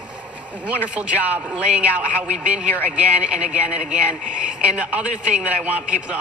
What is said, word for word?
Wonderful job laying out how we've been here again and again and again. And the other thing that I want people to